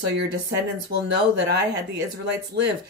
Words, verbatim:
so your descendants will know that I had the Israelites live